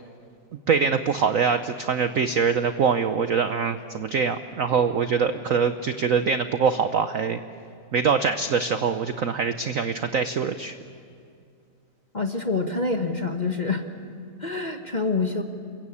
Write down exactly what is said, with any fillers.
背练的不好的呀，就穿着背心儿在那逛悠，我觉得嗯怎么这样？然后我觉得可能就觉得练的不够好吧，还没到展示的时候，我就可能还是倾向于穿带袖的去。哦，其实我穿的也很少，就是穿无袖。